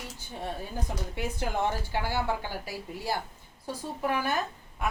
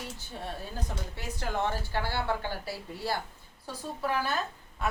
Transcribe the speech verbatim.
Beach என்ன சொல்கிறது pastel orange கனகாம்பர colour type இல்லையா. ஸோ சூப்பரான